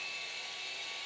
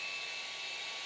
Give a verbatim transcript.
(no speech)